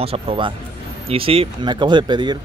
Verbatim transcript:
Vamos a probar. Y sí, me acabo de pedir